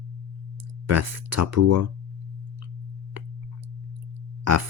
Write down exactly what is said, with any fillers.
Beth Tapua, F